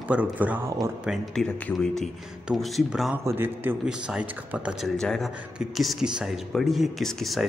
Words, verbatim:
पर ब्रा और पैंटी रखी हुई थी, तो उसी ब्रा को देखते हुए साइज का पता चल जाएगा कि किसकी साइज बड़ी है, किसकी साइज